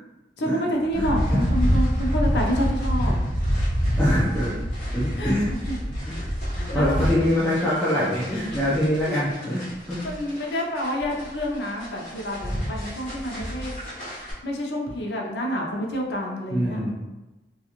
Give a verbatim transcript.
จะพูดแต่ที่นี่หรอกคุณพูดแต่ที่ฉันชอบเออคนที่ไม่ค่อยชอบเท่าไหร่แล้วที่นี้แล้วกันมันไม่ได้แปลว่าแย่ทุกเรื่องนะแต่เวลาเดินไปในช่วงที่มันไม่ใช่ไม่ใช่ช่วงพีคแบบหน้าหนาวคนไม่เที่ยวกันอะไรอย่างเงี้ย